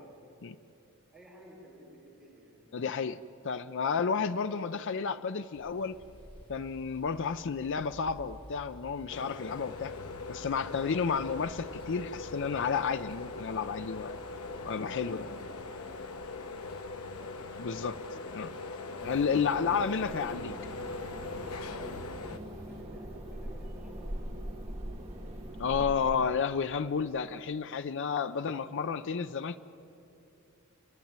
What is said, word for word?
مم. اي حاجه بتكلمني في الدنيا. دي حقيقة فعلا. الواحد برضو ما دخل يلعب بادل في الأول كان برضو حاسس إن اللعبة صعبة وبتاع وإن هو مش هيعرف يلعبها وبتاع، بس مع التمرين ومع الممارسة الكتير حسيت إن أنا لا عادي، أنا ممكن ألعب عادي و- وأبقى حلو يعني. بالظبط آه. ال- ال- الأعلى منك هيعليك. آه يا لهوي، هاندبول ده كان حلم حياتي إن أنا بدل ما أتمرن تنس زمان